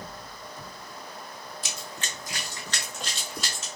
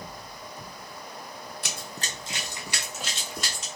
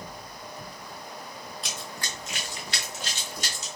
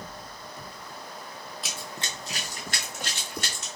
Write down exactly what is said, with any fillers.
(no speech)